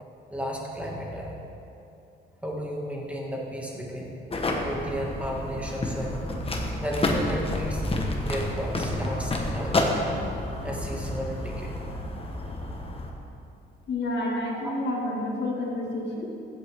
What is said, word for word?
last climate era. How do you maintain the peace between nuclear armed nations when the United States therefore starts a seasonal decay? Yeah, and I think we have a wonderful conversation.